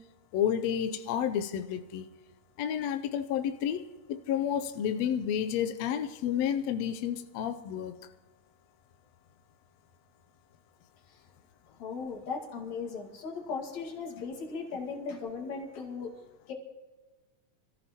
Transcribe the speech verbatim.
old age, or disability. And in Article forty-three, it promotes living wages and human conditions of work. Oh, that's amazing. So the constitution is basically telling the government to get